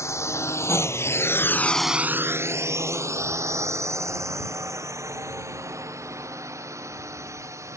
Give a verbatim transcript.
(no speech)